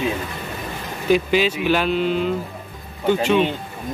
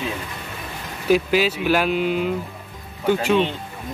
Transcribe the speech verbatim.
T P sembilan tujuh.